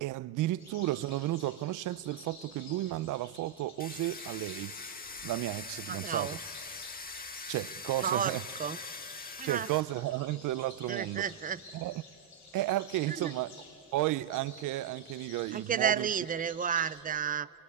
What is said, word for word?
e addirittura sono venuto a conoscenza del fatto che lui mandava foto osè a lei, la mia ex fidanzata. Cioè, cose, cioè, cose veramente dell'altro mondo. E anche, insomma, poi anche, anche Nicola, il Anche da modo ridere, guarda.